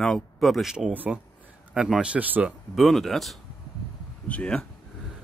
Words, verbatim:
now published author, and my sister Bernadette, who's here,